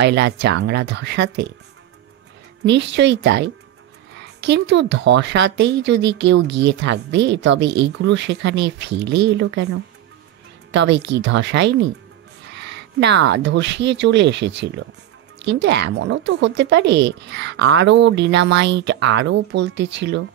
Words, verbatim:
কয়লা চাংড়া ধসাতে? নিশ্চয়ই তাই, কিন্তু ধসাতেই যদি কেউ গিয়ে থাকবে তবে এগুলো সেখানে ফেলে এলো কেন? তবে কি ধসায়নি? না, ধসিয়ে চলে এসেছিল। কিন্তু এমনও তো হতে পারে আরও ডিনামাইট আরও পলতে ছিল।